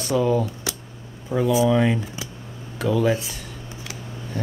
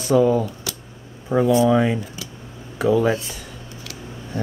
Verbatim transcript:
muscle, purloin, gullet.